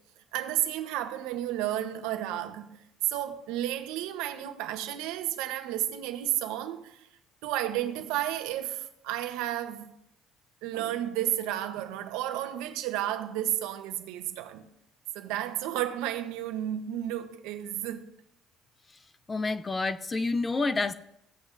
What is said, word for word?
And the same happen when you learn a rag. So lately, my new passion is when I'm listening any song to identify if I have learned this rag or not, or on which rag this song is based on. So that's what my new n- nook is. Oh my god. So you know it as